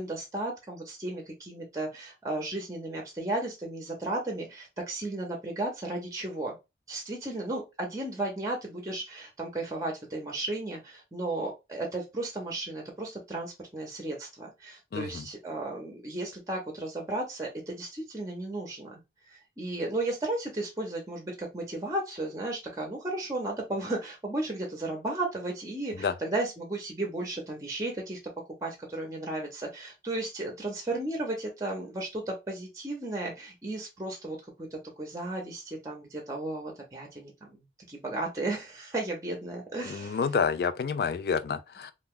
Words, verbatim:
достатком, вот с теми какими-то, а, жизненными обстоятельствами и затратами так сильно напрягаться ради чего? Действительно, ну, один два дня ты будешь там кайфовать в этой машине, но это просто машина, это просто транспортное средство. То Мгм. есть, ам, если так вот разобраться, это действительно не нужно. И, ну, я стараюсь это использовать, может быть, как мотивацию, знаешь, такая: "Ну, хорошо, надо пов побольше где-то зарабатывать, и Да. тогда я смогу себе больше там вещей каких-то покупать, которые мне нравятся". То есть, э, трансформировать это во что-то позитивное из просто вот какой-то такой зависти, там где-то: "О, вот опять они там такие богатые, а я бедная". Ну да, я понимаю, верно.